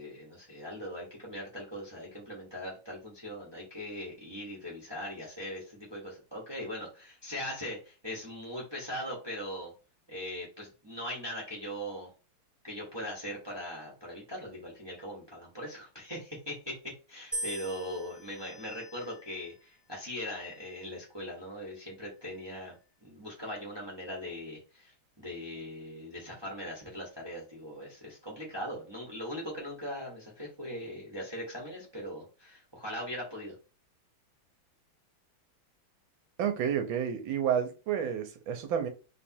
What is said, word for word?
eh, no sé, Aldo, hay que cambiar tal cosa, hay que implementar tal función, hay que ir y revisar y hacer este tipo de cosas. Ok, bueno, se hace, es muy pesado, pero eh, pues no hay nada que yo que yo pueda hacer para, para evitarlo. Digo, al fin y al cabo me pagan por eso. Pero me, me recuerdo que así era en la escuela, ¿no? Eh, Siempre tenía, buscaba yo una manera de, de, de zafarme de hacer las tareas. Digo, es, es complicado. Nu- lo único que nunca me zafé fue de hacer exámenes, pero ojalá hubiera podido. Ok, ok. Igual, pues, eso también.